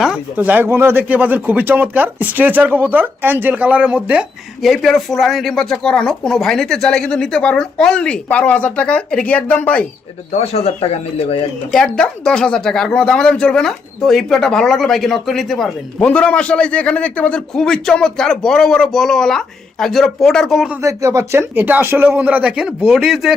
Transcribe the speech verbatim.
তো যাই হোক বন্ধুরা, দেখতে পাচ্ছেন খুবই চমৎকার স্ট্রেচার কবুতর অ্যাঞ্জেল কালারের মধ্যে এই পেয়ারে ফুল রানিং ডিম বাচ্চা করানো। কোনো ভাই নিতে চাইলে কিন্তু নিতে পারবেন অনলি বারো হাজার টাকা। এটা কি একদম ভাই? এটা দশ হাজার টাকা নিলে ভাই একদম একদম দশ হাজার টাকা, আর কোনো দামাদামি চলবে না। তো এই পেয়ারটা ভালো লাগলে ভাইকে নক করে নিতে পারবেন। বন্ধুরা মাশাআল্লাহ, যে এখানে দেখতে পাচ্ছেন খুবই চমৎকার বড় বড় বলওয়ালা একজোড়া পোর্টার কবুতর দেখতে পাচ্ছেন। এটা আসলে বন্ধুরা দেখেন বডি যে